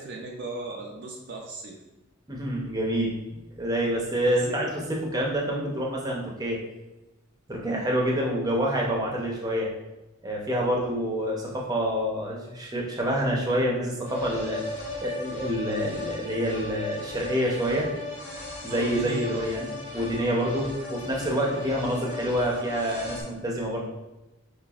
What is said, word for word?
لانك بقى اتبسط بقى في الصيف. جميل. زي بس بس انت عايز في الصيف والكلام ده، انت ممكن تروح مثلا تركيا. تركيا حلوه جدا وجوها هيبقى معتدل شويه. آه، فيها برضو ثقافه ش- شبهنا شويه، من الثقافه ال- ال- ال- اللي هي الشرقيه شويه، زي زي دول يعني، ودينيه برضو. وفي نفس الوقت فيها مناظر حلوه، فيها ناس ملتزمه برضو.